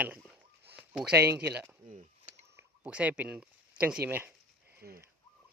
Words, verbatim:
ปลูกใส่ยังทีละปลูกใส่เป็นจังสีไหม